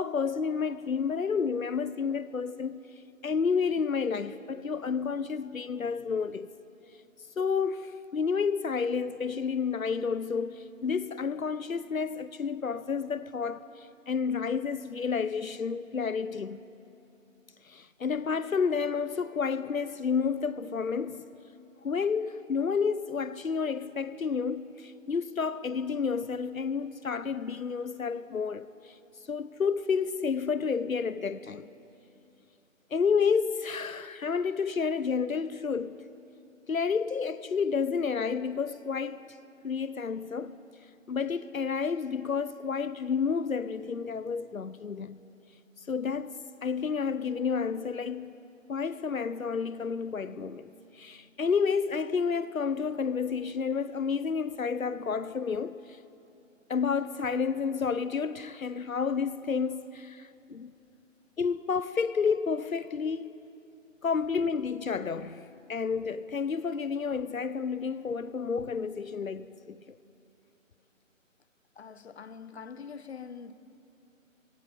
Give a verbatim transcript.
a person in my dream, but I don't remember seeing that person anywhere in my life. But your unconscious brain does know this. So, when you're in silence, especially in night, also, this unconsciousness actually process the thought and rises realization, clarity. And apart from them, also quietness remove the performance. When no one is watching or expecting you, you stop editing yourself and you started being yourself more. So truth feels safer to appear at that time. Anyways, I wanted to share a gentle truth. Clarity actually doesn't arrive because quiet creates answer, but it arrives because quiet removes everything that was blocking them. So that's, I think I have given you answer like why some answer only come in quiet moments. Anyways, I think we have come to a conversation and it was amazing insights I've got from you about silence and solitude and how these things imperfectly, perfectly complement each other. And thank you for giving your insights. I'm looking forward for more conversation like this with you. Uh, so, and in conclusion,